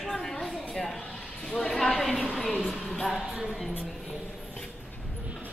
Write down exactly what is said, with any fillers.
Yeah. Well, it happened in the bathroom and we